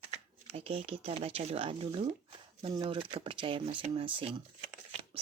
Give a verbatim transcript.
Oke, kita baca doa dulu menurut kepercayaan masing-masing.